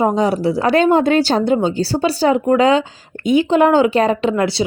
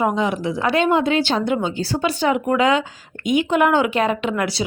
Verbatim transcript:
ஸ்ட்ராங்காக இருந்தது. அதே மாதிரி சந்திரமுகி சூப்பர் ஸ்டார் கூட ஈக்குவலான ஒரு கேரக்டர் நடிச்சிருக்கும்.